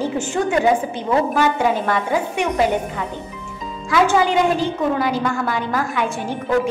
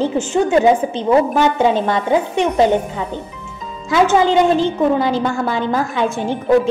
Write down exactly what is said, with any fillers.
એક શુદ્ધ રસ પીવો માત્ર ને માત્ર શિવ પેલેસ ખાતે. હાલ ચાલી રહેલી કોરોનાની મહામારીમાં હાઇજેનિક